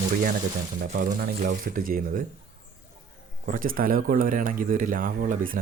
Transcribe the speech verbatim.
മുറിയാനൊക്കെ chance ഉണ്ട്. അപ്പോൾ അതുകൊണ്ടാണ് ഗ്ലൗസ് ഇട്ട് ചെയ്യുന്നത്. കുറച്ച് സ്ഥലമൊക്കെ ഉള്ളവരാണെങ്കിൽ ഇതൊരു ലാഭമുള്ള ബിസിനസ്